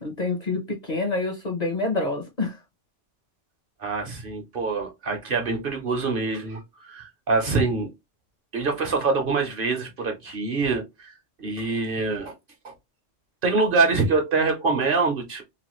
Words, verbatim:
Eu tenho filho pequeno, aí eu sou bem medrosa. Ah, sim, pô, aqui é bem perigoso mesmo. Assim, eu já fui assaltado algumas vezes por aqui e tem lugares que eu até recomendo, tipo.